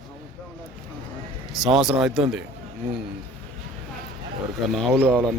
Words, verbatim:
సంవత్సరం అవుతుంది. ఎవరికైనా ఆవులు కావాలన్నా